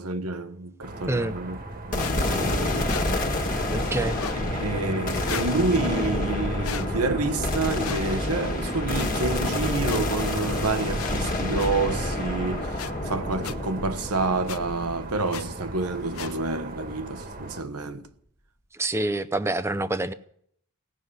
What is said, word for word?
il cartone. Mm. Ok. E lui, il chitarrista, invece, suonizza in giro con vari artisti grossi, fa qualche comparsata, però si sta godendo secondo me la vita sostanzialmente. Sì, vabbè, avranno guadagnato